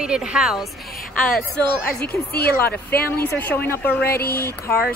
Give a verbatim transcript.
house. Uh, so as you can see, a lot of families are showing up already. Cars